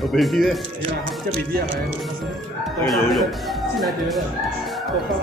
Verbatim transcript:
有 baby 呢？有啊，叫 baby 啊，还有游泳。进来别的。